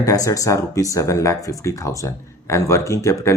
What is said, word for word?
assets are rupees seven lakh fifty thousand and working capital